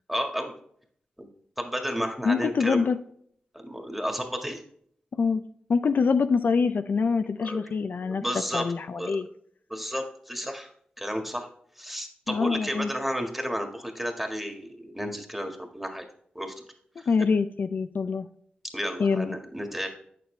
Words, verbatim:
اه أوي. طب بدل ما احنا قاعدين ممكن نتكلم، تظبط. اظبط ايه؟ اه، ممكن تظبط مصاريفك، انما ما تبقاش بخيل على نفسك وعلى اللي بالظبط. حواليك. بالظبط، دي صح. كلامك صح. طب اه بقول لك ايه، بدل اه. ما احنا بنتكلم عن البخل كده، تعالي ننزل كده نشرب لنا حاجه ونفطر. آه، يا ريت يا ريت والله. يلا يلا. هن- نتقابل.